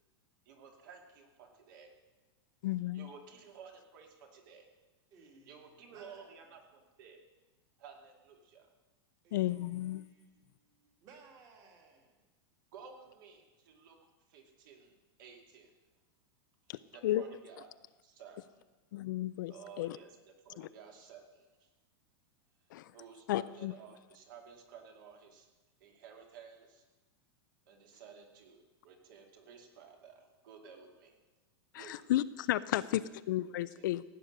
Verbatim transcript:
You will thank him for today. Mm-hmm. You will give him all the praise for today. You will give him all the honor for today. Hallelujah. Amen. Go with me to Luke fifteen eighteen. The prodigal son. Verse oh, eight. Yes, the prodigal son. Who squandered all his having squandered all his inheritance and decided to return to his father. Go there with me. Luke chapter fifteen, verse eight.